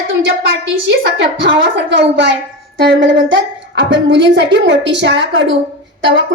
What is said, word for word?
तुमच्या पाठीशी सख्या भावासारखा उभा आहे. त्यावेळी मला म्हणतात आपण मुलींसाठी मोठी शाळा काढू. तेव्हा